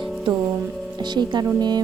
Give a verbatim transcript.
তো সেই কারণে